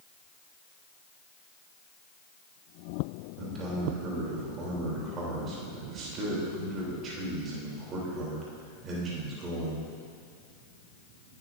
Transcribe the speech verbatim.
A dun herd of armored cars stood under the trees in the courtyard, engines going.